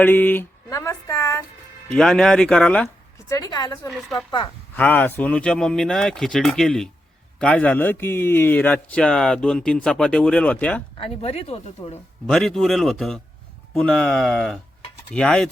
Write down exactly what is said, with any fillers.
नमस्कार. या न्याहारी करायला खिचडी खायला सोनूच पप्पा. हा, सोनूच्या मम्मीनं खिचडी केली. काय झालं की रातच्या दोन तीन चपात्या उरेल होत्या आणि भरीत होतं, थोडं भरीत उरेल होतं. पुन्हा हे आहेत